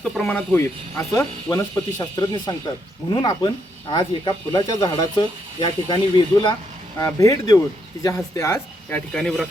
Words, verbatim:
प्रमाणात होईल असं वनस्पती शास्त्रज्ञ सांगतात. म्हणून आपण आज एका फुलाच्या झाडाचं या ठिकाणी वेदूला भेट देऊन तिच्या हस्ते आज या ठिकाणी वृक्ष